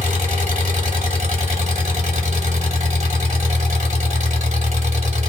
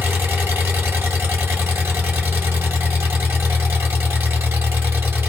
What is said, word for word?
(no speech)